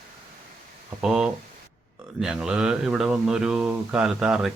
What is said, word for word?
അപ്പോൾ ഞങ്ങൾ ഇവിടെ വന്നൊരു കാലത്ത് ആറര